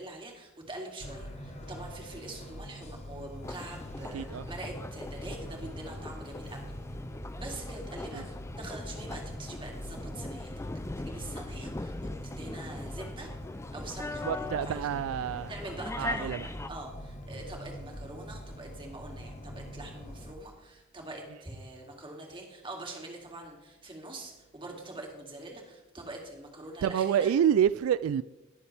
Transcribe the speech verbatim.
عليه وتقلب شويه، وطبعا فلفل اسود وملح ومكعب مرقه دجاج ده بيدي لها طعم جميل قوي. بس كده تقلبها دخلت شويه بقى تبتدي بقى تظبط صينيتك، تجيب الصينيه وتدهنها زبده او سمنه وابدا بقى تعمل بقى اعملها بقى اه طبقه مكرونه، طبقه زي ما قلنا يعني طبقه لحمه مفرومه، طبقه مكرونتين او بشاميل طبعا في النص، وبرده طبقه موتزاريلا، طبقه المكرونه. طب هو ايه اللي يفرق